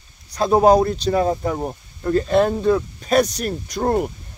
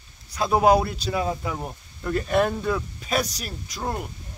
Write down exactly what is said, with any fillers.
사도 바울이 지나갔다고 여기 and passing through